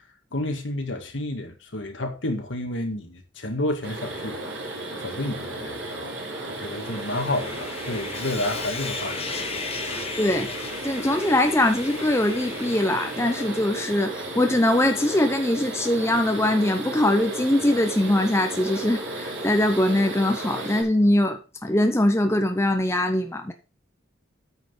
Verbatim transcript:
功利心比较轻一点，所以他并不会因为你钱多钱少去否定你，我觉得这蛮好的，对未来孩子的发展。对，对，总体来讲其实各有利弊啦，但是就是我只能我也其实也跟你是持一样的观点，不考虑经济的情况下其实是待在国内更好，但是你有人总是有各种各样的压力嘛。